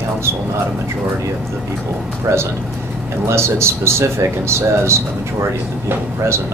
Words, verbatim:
Council, not a majority of the people present, unless it's specific and says a majority of the people present.